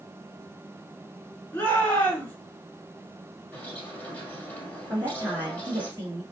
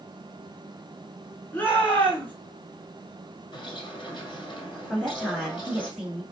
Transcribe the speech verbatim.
From that time, he had seen